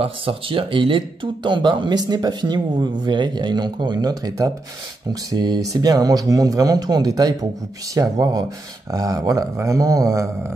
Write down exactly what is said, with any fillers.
On va ressortir et il est tout en bas, mais ce n'est pas fini, vous, vous verrez, il y a une, encore une autre étape. Donc c'est bien, hein. Moi je vous montre vraiment tout en détail pour que vous puissiez avoir, euh, voilà, vraiment... Euh,